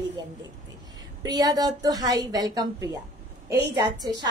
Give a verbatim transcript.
দেখতে। প্রিয়া Dutta, high, welcome প্রিয়া। এই যাচ্ছে